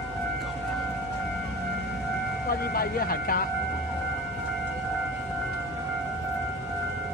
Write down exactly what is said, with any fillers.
外面卖约喊价。